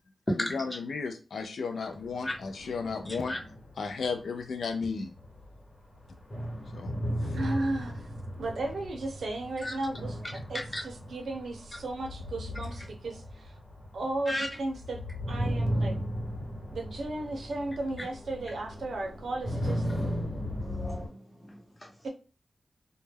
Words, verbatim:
And the reality of me is, I shall not want, I shall not want. I have everything I need. So. Whatever you're just saying right now, it's just giving me so much goosebumps, because all the things that I am like, that Julian is sharing to me yesterday after our call is just, it